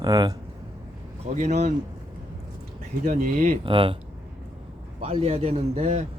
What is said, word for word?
예. 거기는 회전이 예. 빨리 해야 되는데